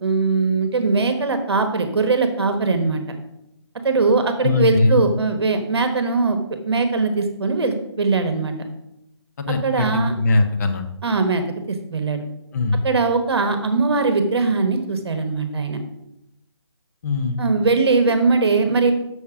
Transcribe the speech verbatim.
హ్మ్. అంటే మేకల కాపరి, గొర్రెల కాపరి అన్నమాట. అతడు అక్కడికి ఓకే. వెళ్తూ ఆహ్, వె మేతను మేకలను తీసుకొని వెల్ వెళ్ళాడన్నమాట. అదే అక్కడ గడ్డికి మేతకన్నట్టు. ఆ! మేతకి తీసుకువెళ్ళాడు. హ్మ్. అక్కడ ఒక అమ్మవారి విగ్రహాన్ని చూసాడన్నమాట ఆయన. హ్మ్. ఆ! వెళ్ళి వెమ్మడే మరి